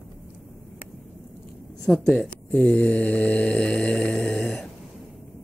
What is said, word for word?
さて、えー、